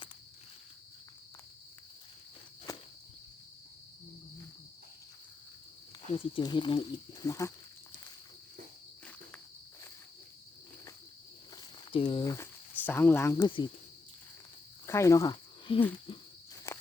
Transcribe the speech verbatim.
เพื่อที่เจอเห็ดยังอีกนะคะเจอสางหลังคือสิไข่เนาะค่ะ